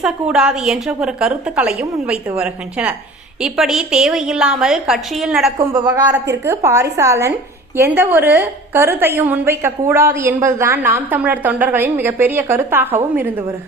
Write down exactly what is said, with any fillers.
பேசக்கூடாது என்ற ஒரு கருத்துக்களையும் முன்வைத்து வருகின்றனர். இப்படி தேவையில்லாமல் கட்சியில் நடக்கும் விவகாரத்திற்கு பாரிசாலன் எந்த ஒரு கருத்தையும் முன்வைக்க கூடாது என்பதுதான் நாம் தமிழர் தொண்டர்களின் மிகப்பெரிய கருத்தாகவும் இருந்து வருகிறது.